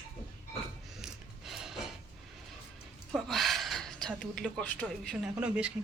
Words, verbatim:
বাবা ছাদ উঠলে কষ্ট হয় ভীষণ, এখনও বেশ